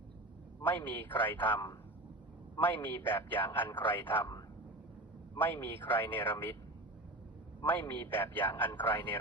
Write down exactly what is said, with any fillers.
ไม่มีใครทำไม่มีแบบอย่างอันใครทำไม่มีใครเนรมิตไม่มีแบบอย่างอันใครเน